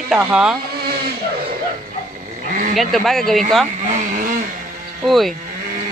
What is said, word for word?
Ito, ha? Ganito ba gagawin ko? Uy.